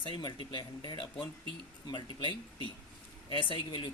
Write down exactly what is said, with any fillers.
S I multiply hundred upon P multiply T. S I की value